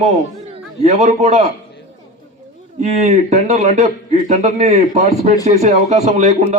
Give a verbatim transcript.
ఎవరు కూడా ఈ టెండర్లు అంటే ఈ టెండర్ ని పార్టిసిపేట్ చేసే అవకాశం లేకుండా